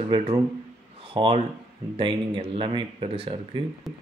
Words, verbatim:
Bedroom, hall, dining எல்லாமே பெருசாக இருக்குது.